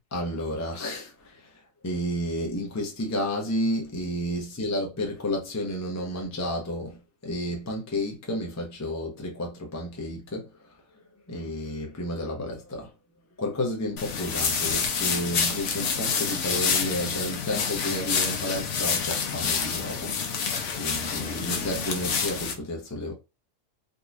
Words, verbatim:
Allora, e in questi casi, e se la- per colazione non ho mangiato eh, pancake, mi faccio tre quattro pancake eh, prima della palestra. Qualcosa di un po' pesante, perché brucio un sacco di calorie, cioè il tempo che arrivo in palestra ho già fame di nuovo, quindi mi serve energia per poter sollevare.